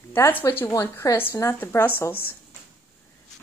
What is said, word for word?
That's what you want crisp, not the Brussels.